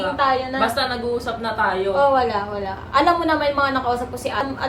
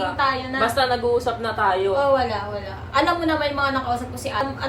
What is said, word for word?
tayo na. Basta nag-uusap na tayo. Oh, wala, wala. Alam mo naman yung mga nakausap ko si Adam.